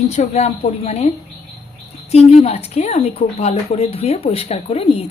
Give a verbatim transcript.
তিনশো গ্রাম পরিমাণে চিংড়ি মাছকে আমি খুব ভালো করে ধুয়ে পরিষ্কার করে নিয়েছি।